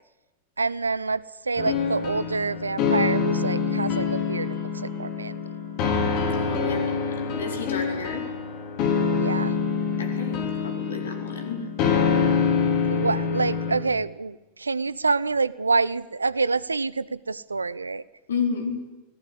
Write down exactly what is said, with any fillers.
And then let's say like the older vampire who's like has like a beard and looks like more manly. Okay. Is he dark hair? Yeah. Okay, probably that one. What? Like, okay, can you tell me like why you? Th- okay, let's say you could pick the story, right? Mm-hmm.